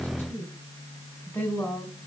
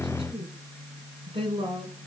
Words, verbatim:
They love